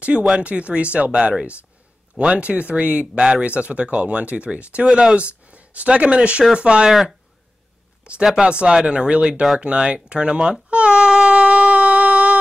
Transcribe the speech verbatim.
two one two three cell batteries. one two three batteries, that's what they're called, one two threes. Two of those, stuck them in a Surefire, step outside on a really dark night, turn them on. Ah!